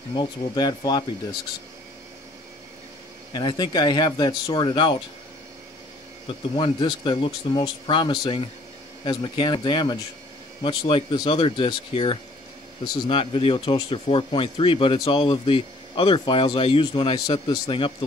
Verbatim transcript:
multiple bad floppy disks. And I think I have that sorted out, but the one disk that looks the most promising has mechanical damage, much like this other disk here. This is not Video Toaster four point three, but it's all of the other files I used when I set this thing up the